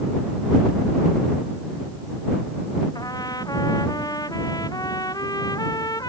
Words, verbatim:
(no speech)